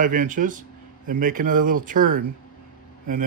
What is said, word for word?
five inches and make another little turn.